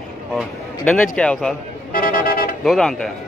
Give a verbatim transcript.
और डंडे च क्या है साल दो दांत है।